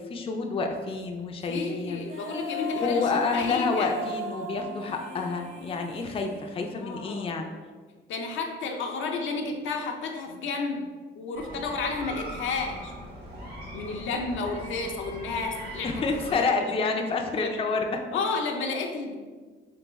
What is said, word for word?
في شهود واقفين وشايفين، ليه؟ باقول لِك يا بنتي الحالة الشهود وأهلها حقيقية. واقفين وبياخدوا حقها، يعني إيه خايفة؟ خايفة من إيه يعني؟ ده أنا حتى الأغراض اللي أنا جبتها حطيتها في جنب، ورُحت أدوّر عليها ما لقيتهاش، من اللمة والهيصة والناس طلعت اتسرقتِ يعني في آخر الحوار ده. آه، لمّا لقيتها